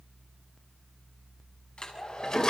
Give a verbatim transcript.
(no speech)